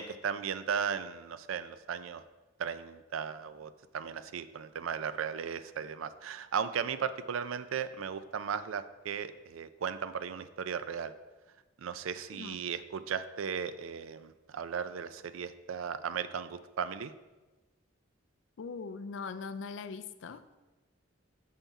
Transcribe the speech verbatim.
está ambientada en, no sé, en los años treinta, o también así, con el tema de la realeza y demás. Aunque a mí particularmente me gustan más las que eh, cuentan por ahí una historia real. No sé si escuchaste eh, hablar de la serie esta American Good Family. Uh, no, no, no la he visto.